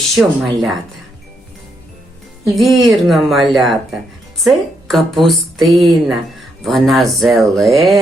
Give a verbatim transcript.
Що малята? Вірно, малята, це капустина. Вона зелена.